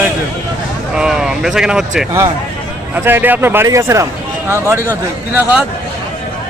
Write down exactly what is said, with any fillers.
ও বেচা কেনা হচ্ছে? হ্যাঁ। আচ্ছা, এটা আপনার বাড়ি গাছের আম? হ্যাঁ, বাড়ি গাছে। কিনা গাছ?